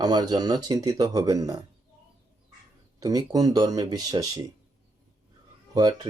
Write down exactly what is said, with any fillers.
আমার জন্য চিন্তিত হবেন না। তুমি কোন ধর্মে বিশ্বাসী? হোয়াট